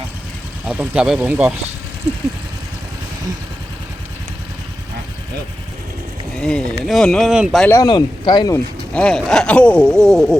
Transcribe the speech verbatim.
เอาต้องจับให้ผมก่อนนี่นู่นนู่นไปแล้วนู่นใกล้นู่นเออโอ้โห